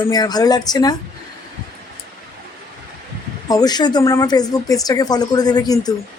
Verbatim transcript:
আমি আর ভালো লাগছে না। অবশ্যই তোমরা আমার ফেসবুক পেজটাকে ফলো করে দেবে কিন্তু।